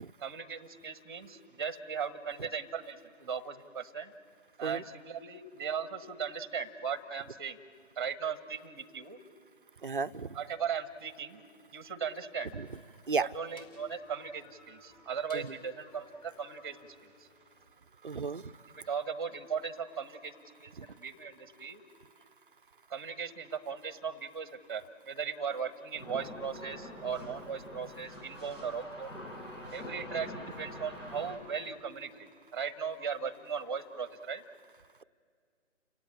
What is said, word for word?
Communication skills means just we have to convey the information to the opposite person, mm-hmm. and similarly they also should understand what I am saying. Right now I am speaking with you. Uh-huh. Whatever I am speaking, you should understand. Yeah. That only known as communication skills. Otherwise, mm-hmm. it doesn't come under communication skills. Mm-hmm. If we talk about importance of communication skills in the B P O industry, communication is the foundation of B P O sector. Whether you are working in voice process or non-voice process, inbound or outbound, every interaction depends on how well you communicate. Right now, we are working on voice process, right?